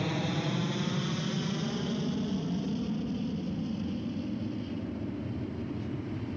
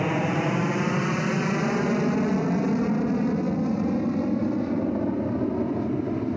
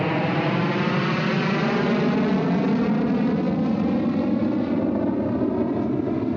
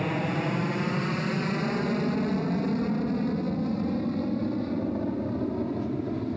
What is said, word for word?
(no speech)